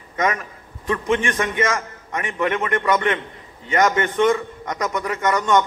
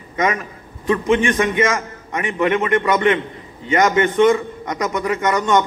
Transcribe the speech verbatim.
कारण तुटपुंजी संख्या आणि भले मोठे प्रॉब्लेम या बेसवर आता पत्रकारांनो